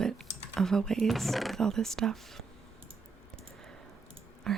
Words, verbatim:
bit of a ways with all this stuff. Alright.